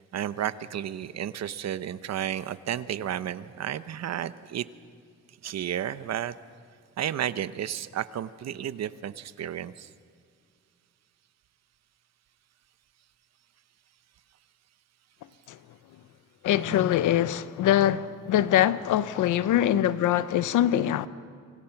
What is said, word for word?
I am practically interested in trying authentic ramen. I've had it here, but I imagine it's a completely different experience. It truly is. The the depth of flavor in the broth is something else.